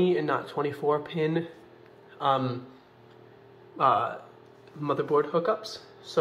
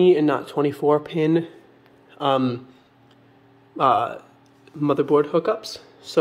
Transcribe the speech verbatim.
and not twenty-four pin um, uh, motherboard hookups.